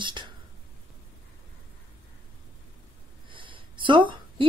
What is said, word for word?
So